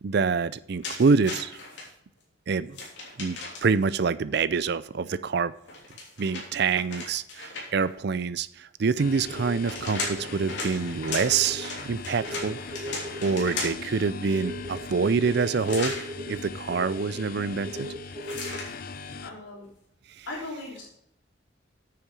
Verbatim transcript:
that included uh, pretty much like the babies of, of the car being tanks, airplanes. Do you think this kind of conflicts would have been less impactful, or they could have been avoided as a whole if the car was never invented? Um, I believe